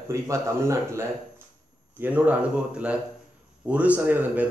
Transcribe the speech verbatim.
குறிப்பாக தமிழ்நாட்டில் என்னோட அனுபவத்தில் ஒரு சதவீதம் பேர்